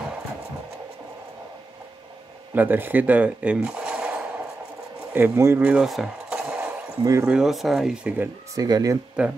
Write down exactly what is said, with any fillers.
La tarjeta es, es muy ruidosa, muy ruidosa y se, se calienta